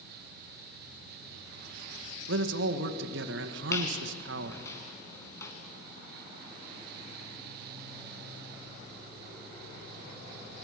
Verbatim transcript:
Let us all work together and harness this power.